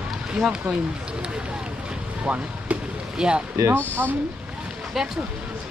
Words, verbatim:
You have coins. One. Yeah. Yes. No, how many? There are two.